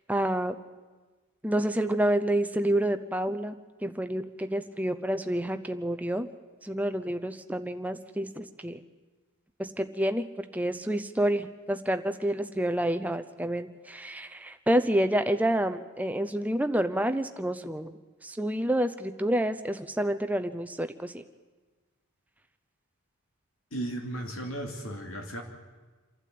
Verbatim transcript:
Ah, no sé si alguna vez leíste el libro de Paula, que fue el libro que ella escribió para su hija que murió. Es uno de los libros también más tristes que, pues, que tiene, porque es su historia, las cartas que ella le escribió a la hija, básicamente. Entonces, sí, ella, ella eh, en sus libros normales, como su, su hilo de escritura es, es justamente el realismo histórico, sí. Y mencionas a García.